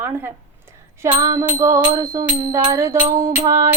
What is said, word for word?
है। श्याम गौर सुंदर दो भाई